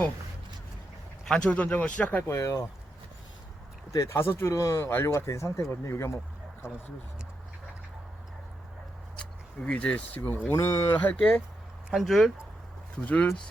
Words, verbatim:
반철 전정을 시작할 거예요. 그때 다섯 줄은 완료가 된 상태거든요. 여기 한번 가만 찍어주세요. 여기 이제 지금 오늘 할 게 한 줄, 두 줄,